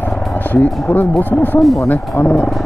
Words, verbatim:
し、これボスボスサンドはね、あの